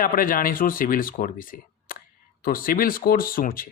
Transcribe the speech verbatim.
આપણે જાણીશું civil score વિશે। તો સિવિલ સ્કોર શું છે?